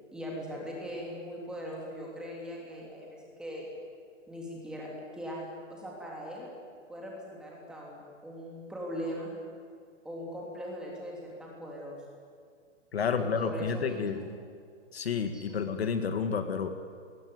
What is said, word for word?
Y a pesar de que es muy poderoso, yo creería que hay veces que ni siquiera, que hay, o sea, para él puede representar hasta un, un problema o un complejo el hecho de ser tan poderoso. Claro, Y claro, por eso fíjate que mismo, sí, y perdón que te interrumpa, pero